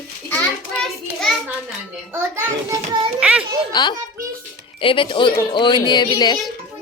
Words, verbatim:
Anneanne. Oradan da böyle ah. Ah. Evet o, oynayabilir.